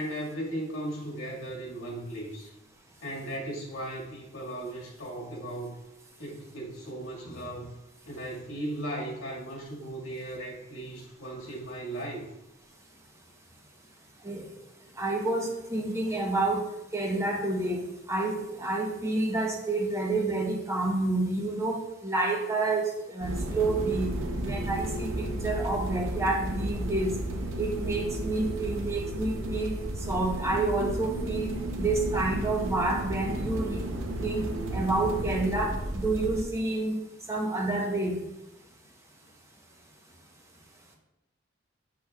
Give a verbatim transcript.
and everything comes together in one place. And that is why people always talk about it with so much love. And I feel like I must go there at least once in my life. I was thinking about Kerala today. I I feel the state very very calm mood. You know, like a uh, slow beat. When I see picture of backyard green hills, it makes me feel makes me feel soft. I also feel this kind of warmth when you think about Kerala. Do you see in some other way?